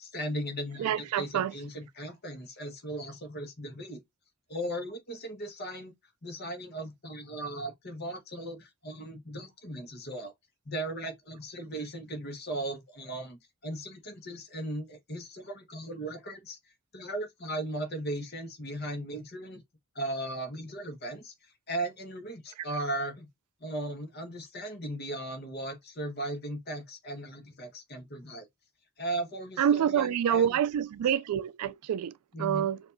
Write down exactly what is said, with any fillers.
Standing in the Yes, of marketplace of course. ancient Athens as philosophers debate, or witnessing design designing of uh, pivotal um, documents as well. Direct observation could resolve um, uncertainties in historical records, clarify motivations behind major uh, major events, and enrich our um, understanding beyond what surviving texts and artifacts can provide. Uh, for I'm so historian sorry, your and voice is breaking actually. mhm. Uh,